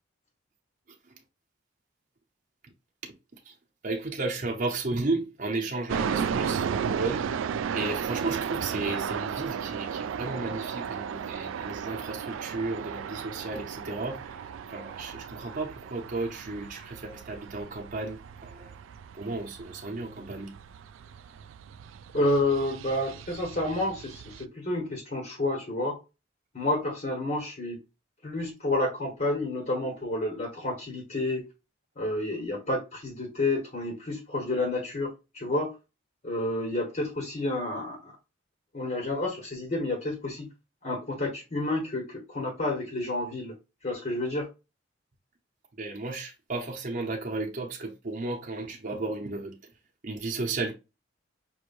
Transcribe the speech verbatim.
Bah écoute, là je suis à Varsovie en échange en Erasmus. Et franchement, je trouve que c'est c'est une ville qui, est qui est vraiment magnifique au niveau des, des infrastructures, de la vie sociale, et cetera. Enfin, je, je comprends pas pourquoi toi tu, tu préfères rester habiter en campagne. Pour moi, on, s- on s'ennuie en campagne. Euh, bah, très sincèrement, c'est c'est plutôt une question de choix, tu vois. Moi, personnellement, je suis plus pour la campagne, notamment pour le- la tranquillité. Il n'y a, pas de prise de tête, on est plus proche de la nature, tu vois. Il y a peut-être aussi un, on y reviendra sur ces idées, mais il y a peut-être aussi un contact humain que, que- qu'on n'a pas avec les gens en ville. Tu vois ce que je veux dire? Ben, moi, je suis pas forcément d'accord avec toi parce que pour moi, quand tu vas avoir une, une vie sociale